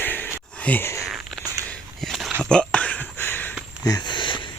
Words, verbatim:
Ay, yan, haba. Yan.